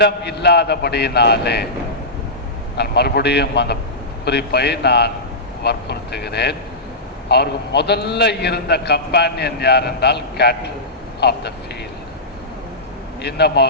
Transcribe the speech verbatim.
இல்லாதபடியினாலே நான் மறுபடியும் அந்த குறிப்பை நான் வற்புறுத்துகிறேன். அவருக்கு முதல்ல இருந்த கம்பானியன் யார் என்றால் கேட் ஆஃப் த ஃபீல்ட். இன்னும்